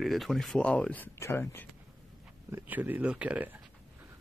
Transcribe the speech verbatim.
The twenty-four hours challenge. Literally, look at it.